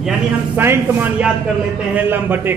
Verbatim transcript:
यानी हम साइन का मान याद कर लेते हैं लंब बटे